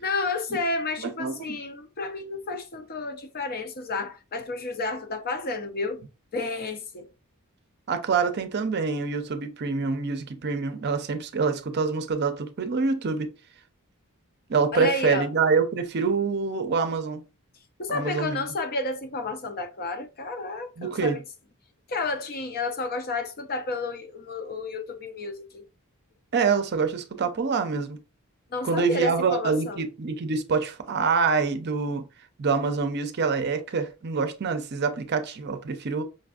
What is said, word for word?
Não, eu sei, mas Mas tipo não. assim, pra mim não faz tanta diferença usar, mas pro José Arthur tá fazendo, viu? Vence. A Clara tem também o YouTube Premium, Music Premium. Ela sempre ela escuta as músicas dela tudo pelo YouTube. Ela Olha aí, prefere. ó. Ah, eu prefiro o, o Amazon. Tu sabia que Amazon eu não Music. sabia dessa informação da Clara? Caraca, eu Do não sabia quê? disso. Que ela tinha, ela só gostava de escutar pelo o, o YouTube Music. É, ela só gosta de escutar por lá mesmo. Não Quando eu sabia dessa enviava informação. link, link do Spotify, do, do Amazon Music, ela, Eca, não gosto nada desses aplicativos. Eu prefiro